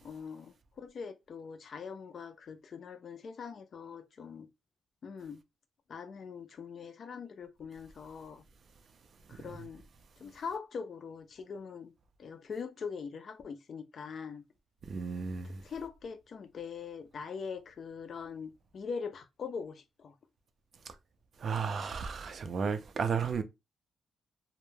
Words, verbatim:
어 호주의 또 자연과 그 드넓은 세상에서 좀 음 많은 종류의 사람들을 보면서 네. 그런 좀 사업적으로 지금은 내가 교육 쪽에 일을 하고 있으니깐 좀 음. 새롭게 좀 내 나의 그런 미래를 바꿔보고 싶어. 아 정말 까다로운